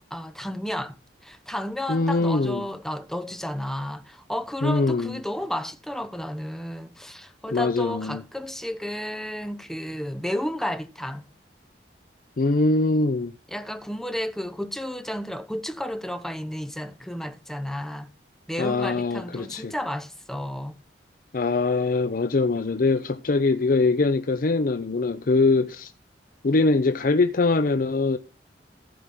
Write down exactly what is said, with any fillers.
아, 당면. 당면 딱 음, 넣어줘, 넣, 넣어주잖아. 어, 그러면 또 그게 음, 너무 맛있더라고, 나는. 거기다 또 맞아. 가끔씩은 그 매운 갈비탕. 음, 약간 국물에 그 고추장 들어, 고춧가루 들어가 있는 이자, 그 맛 있잖아. 매운 아, 갈비탕도 그렇지. 진짜 맛있어. 아, 맞아, 맞아. 내가 갑자기 네가 얘기하니까 생각나는구나. 그, 우리는 이제 갈비탕 하면은